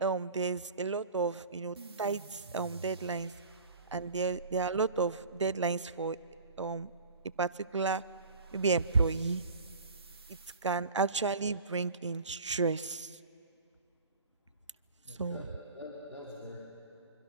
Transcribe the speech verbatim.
um there's a lot of you know tight um deadlines, and there there are a lot of deadlines for um a particular maybe employee, it can actually bring in stress. So That, that that's very